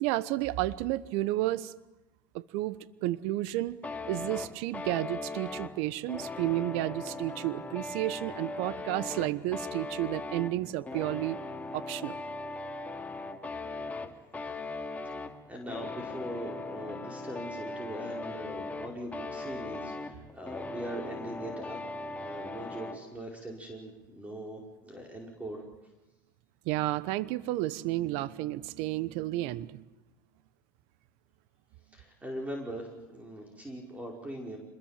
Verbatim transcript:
Yeah, so the ultimate universe approved conclusion is this: cheap gadgets teach you patience, premium gadgets teach you appreciation, and podcasts like this teach you that endings are purely optional. And now, before uh, this turns into an uh, audiobook series, uh, we are ending it up. Uh, no jokes, no extension, no uh, encore. Yeah, thank you for listening, laughing, and staying till the end. And remember, mm, cheap or premium,